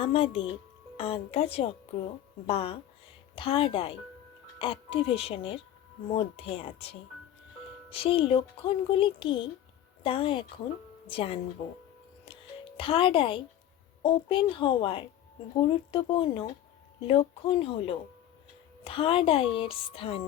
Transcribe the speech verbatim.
আমাদের আজ্ঞাচক্র বা third eye অ্যাক্টিভেশনের মধ্যে আছে। সেই লক্ষণগুলি কি তা এখন জানব। থার্ড আই ওপেন হওয়ার গুরুত্বপূর্ণ লক্ষণ হলো থার্ড আইয়ের স্থানে